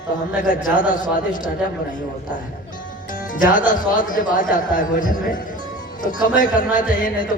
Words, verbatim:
तो हमने कहा ज्यादा स्वादिष्ट अजब नहीं होता है, ज्यादा स्वाद जब आ जाता है भोजन में तो कम करना चाहिए, नहीं तो